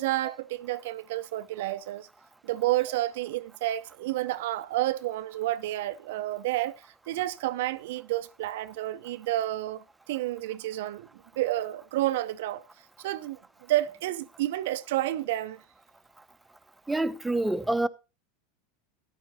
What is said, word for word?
are putting the chemical fertilizers. The birds or the insects, even the uh, earthworms, what they are uh, there, they just come and eat those plants or eat the things which is on uh, grown on the ground. So th- that is even destroying them. Yeah, true. Uh,